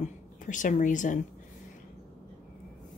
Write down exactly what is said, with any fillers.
for some reason.